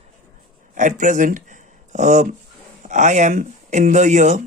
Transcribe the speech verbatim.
At present, uh, I am in the year